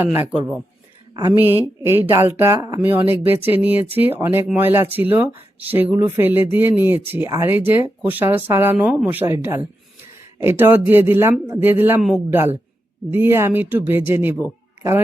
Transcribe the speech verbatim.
রান্না করব। আমি এই ডালটা আমি অনেক বেছে নিয়েছি, অনেক ময়লা ছিল সেগুলো ফেলে দিয়ে নিয়েছি। আর এই যে খোসা ছাড়ানো মশারির ডাল এটাও দিয়ে দিলাম, দিয়ে দিলাম মুগ ডাল দিয়ে আমি একটু ভেজে নিব।